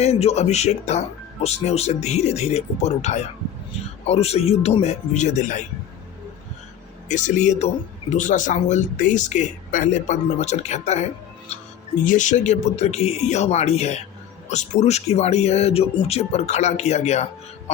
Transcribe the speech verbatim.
जो अभिषेक था उसने उसे धीरे धीरे ऊपर उठाया और उसे युद्धों में विजय दिलाई। इसलिए तो दूसरा सामुएल तेईस के पहले पद में वचन कहता है, यिशै के पुत्र की यह वाणी है, उस पुरुष की वाणी है जो ऊंचे पर खड़ा किया गया